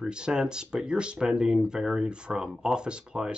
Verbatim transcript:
three cents, but your spending varied from office supplies